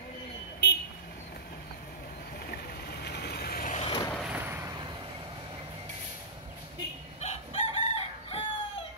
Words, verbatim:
(no speech)